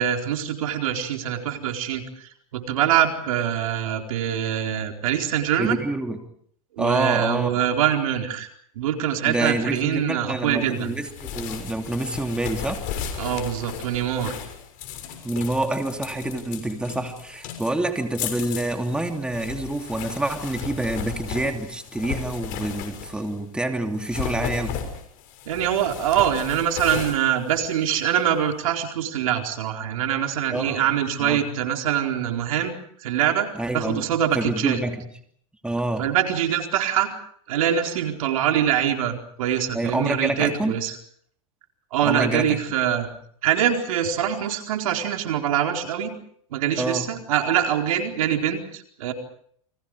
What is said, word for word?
في نسخة واحد وعشرين سنة واحد وعشرين كنت بلعب آه، بباريس سان جيرمان كلاسيكو يوروجواي. و- اه اه وبايرن ميونخ. دول كانوا ده ساعتها باريس سان فريقين جيرمان أقوياء لما كانوا جدا. ميسي و- لما كانوا ميسي ومبابي صح؟ اه بالظبط، ونيمار. نيمار ايوه صح كده انت ده صح. بقول لك انت طب الاونلاين ايه ظروفه؟ وانا سمعت ان في با- باكجات بتشتريها وبت- وبتعمل وفي شغل عالي قوي. يعني هو اه يعني انا مثلا آه، بس مش انا ما بدفعش فلوس للعب الصراحه. يعني انا مثلا ايه اه اعمل اه شويه مثلا مهام في اللعبه ايوه باخد ايوه قصادها فبيدوك باكيتات. باكج. اه فالباكج دي افتحها الاقي نفسي بتطلع لي لعيبه كويسه، ايوه فاهمني، عمرك جالك ريتات ايفون؟ كويسه. اه لا عمرك جالك جالي ايفون؟ في حاليا في الصراحه في نص خمسة وعشرين عشان ما بلعبهاش قوي. ما جاليش اه لسه. آه لا، او جالي جالي بنت